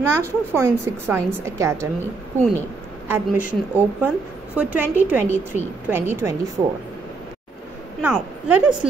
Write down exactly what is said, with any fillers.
National Forensic Science Academy, Pune. Admission open for twenty twenty-three twenty twenty-four. Now, let us